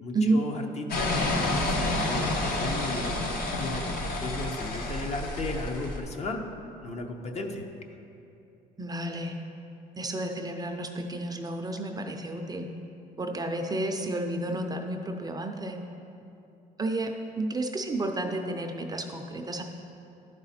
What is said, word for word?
Mucho artista y, y el arte es algo personal, no una competencia. Vale. Eso de celebrar los pequeños logros me parece útil, porque a veces se olvidó notar mi propio avance. Oye, ¿crees que es importante tener metas concretas